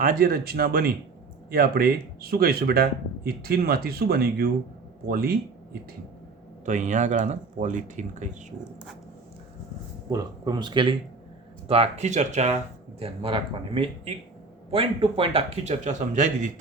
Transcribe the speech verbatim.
આ જે રચના બની એ આપણે શું કહીશું બેટા? ઇથિનમાંથી શું બની ગયું? પોલીઇથિન. તો અહીંયા આગળ આને પોલિથીન કહીશું. બોલો, કોઈ મુશ્કેલી? તો આખી ચર્ચા ધ્યાનમાં રાખવાની. મેં એક પોઈન્ટ ટુ પોઈન્ટ આખી ચર્ચા સમજાવી દીધી.